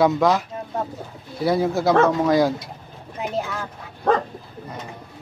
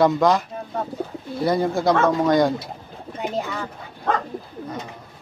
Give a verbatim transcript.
Gagamba? Ilan yung gagamba mo ngayon? Bali, apat. Ah.